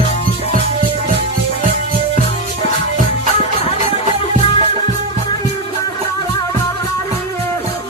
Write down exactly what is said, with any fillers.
(no speech)